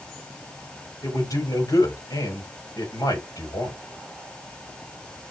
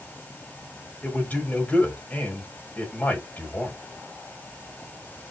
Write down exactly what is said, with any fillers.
It would do no good, and it might do harm.